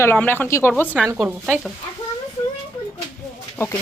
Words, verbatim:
চলো আমরা এখন কি করব, স্নান করব, তাই তো? ওকে।